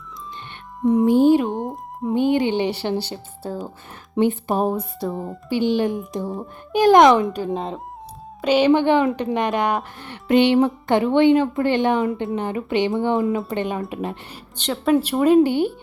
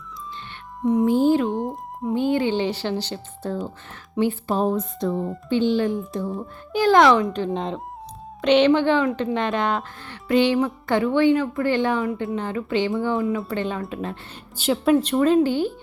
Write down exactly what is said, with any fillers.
మీరు మీ రిలేషన్షిప్స్తో, మీ స్పౌస్తో, పిల్లలతో ఎలా ఉంటున్నారు? ప్రేమగా ఉంటున్నారా? ప్రేమ కరువైనప్పుడు ఎలా ఉంటున్నారు? ప్రేమగా ఉన్నప్పుడు ఎలా ఉంటున్నారు? చెప్పండి. చూడండి,